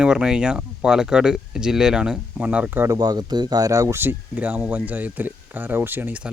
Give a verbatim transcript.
പറഞ്ഞു കഴിഞ്ഞാൽ പാലക്കാട് ജില്ലയിലാണ്, മണ്ണാർക്കാട് ഭാഗത്ത് കാരാകുർശി ഗ്രാമപഞ്ചായത്തിൽ. കാരാകുർശിയാണ് ഈ സ്ഥലം.